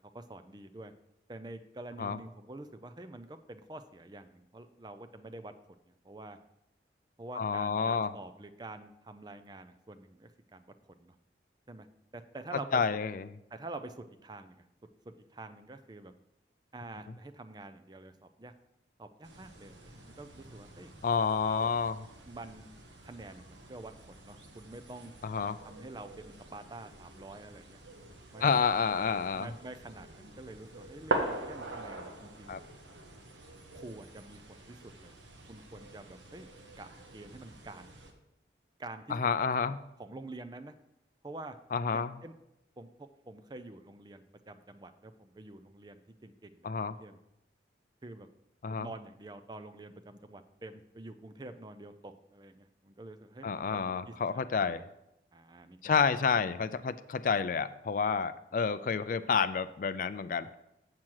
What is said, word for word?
เขาก็สอนดีด้วย แต่ในกรณีหนึ่งผมก็รู้สึกว่าเฮ้ยมันก็เป็นข้อเสียอย่างหนึ่งเพราะเราก็จะไม่ได้วัดผลไงเพราะว่า เพราะว่าอ๋อการการสอบหรือการทำรายงานอะส่วนหนึ่งก็คือการวัดผลเนาะใช่ไหมแต่แต่ถ้าเข้าใจเราไปแต่ถ้าเราไปสุดอีกทางหนึ่งอะสุดสุดอีกทางหนึ่งก็คือแบบอ่าให้ทำงานอย่างเดียวเลยสอบยากสอบยากมากเลยมันก็รู้สึกว่าเฮ้ยอ๋อมันคะแนนเพื่อวัดผลเนาะคุณไม่ต้องอ่าฮะทำให้เราเป็นสปาร์ตาสามร้อยอะไรเงี้ยไม่อ่าอ่าอ่าอ่าไม่ไม่ขนาดนั้นก็เลยรู้สึกว่าเฮ้ยเรื่องแค่คะแนนจริงครับๆครูอาจจะมีผลที่สุดเลยคุณควรจะแบบเฮ้ยกะเกณฑ์ให้มันกลางกลางที่อ่าสุดฮะอ่าฮะของโรงเรียนนั้นนะเพราะว่าอ่าอฮะย่างเช่นผมผมผมเคยอยู่โรงเรียนประจำจังหวัดแล้วผมไปอยู่โรงเรียนที่เก่งๆในอ่ากฮะรุงเทพคือแบบอ่าฮะนอนอย่างเดียวตอนโรงเรียนประจำจังหวัดเต็มไปอยู่กรุงเทพนอนเดียวตกอะไรอย่างเงี้ยมันก็เลยรู้สึกเฮ้ยอ่าอ่าเรามีอิสเข้าระเข้าใจ อ่านี่ก็ใช่ใช่เข้าใจเข้าเข้าใจเลยอะเพราะว่าเออเคยเคยผ่านแบบแบบนั้นเหมือนกัน